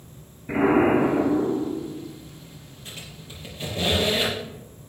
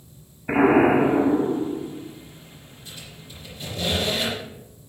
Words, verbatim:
(no speech)